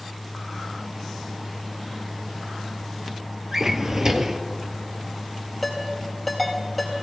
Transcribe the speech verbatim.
(no speech)